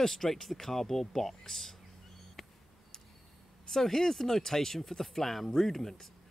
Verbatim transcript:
go straight to the cardboard box. So here's the notation for the flam rudiment.